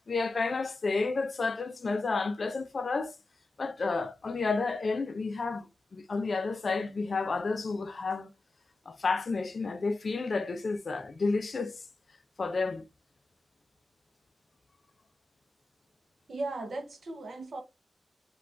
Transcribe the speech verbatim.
We are kind of saying that certain smells are unpleasant for us, but uh, on the other end, we have on the other side we have others who have a fascination and they feel that this is uh, delicious for them. Yeah, that's true. And for